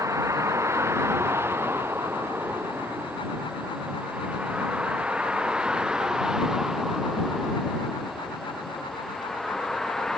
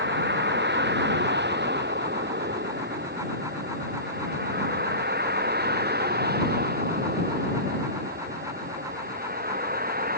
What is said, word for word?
(no speech)